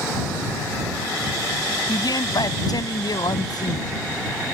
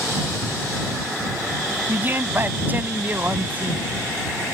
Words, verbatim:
He gained by telling you one thing.